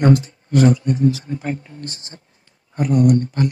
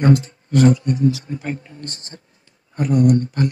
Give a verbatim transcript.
नमस्ते, हजुरहरूलाई जुन छ नेपाली टेलिभिजन सर र नेपाली